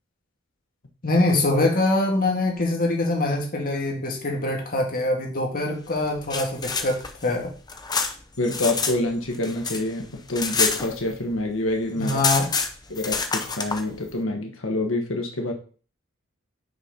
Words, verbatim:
नहीं नहीं, सुबह का मैंने किसी तरीके से मैनेज कर लिया, ये बिस्किट ब्रेड खा के। अभी दोपहर का थोड़ा सा दिक्कत है। फिर तो आपको लंच ही करना चाहिए। अब तो ब्रेकफास्ट या फिर मैगी वैगी में, हाँ। अगर आप कुछ खाए नहीं होते तो मैगी खा लो अभी, फिर उसके बाद